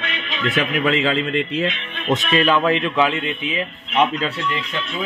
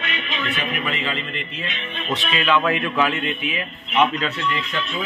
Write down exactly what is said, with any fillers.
जैसे अपनी बड़ी गाड़ी में रहती है। उसके अलावा ये जो गाड़ी रहती है आप इधर से देख सकते हो